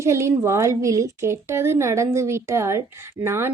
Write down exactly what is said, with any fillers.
களின் வாழ்வில் கெட்டது நடந்துவிட்டால் நான்